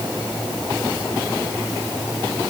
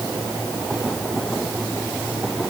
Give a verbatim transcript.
(no speech)